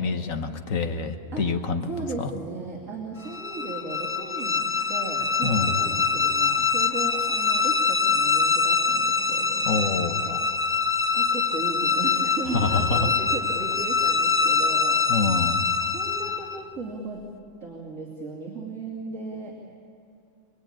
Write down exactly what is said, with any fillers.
イメージじゃなくてっていう感じだったんですか？そうですね。あの少人数でろくにんなので、まあ、ちょうどあのレクサスの用具だったんですけれども、あ、結構いい時間だなと思ってちょっとびっくりしたんですけど、そんな高くなかったんですよ。日本円で